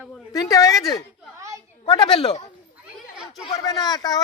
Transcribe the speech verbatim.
তিনটে হয়ে গেছে, কটা ফেললো? উঁচু করবে না তাহলে।